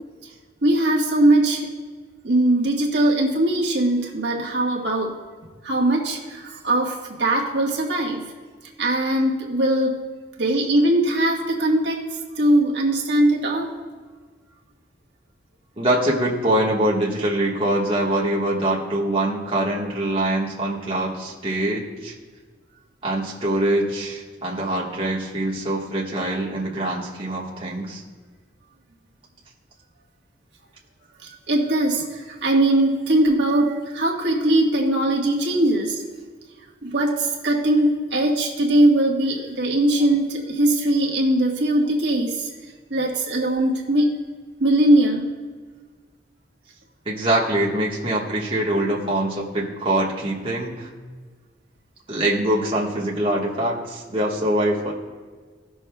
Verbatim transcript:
We have so much mm, digital information, but how about how much of that will survive? And will they even have the context to understand it all? That's a good point about digital records. I worry about that too. One current reliance on cloud stage and storage and the hard drives feels so fragile in the grand scheme of things. It does. I mean, think about how quickly technology changes. What's cutting edge today will be the ancient history in the few decades, let alone mi- millennia. Exactly, it makes me appreciate older forms of record keeping, like books and physical artifacts. They have survived for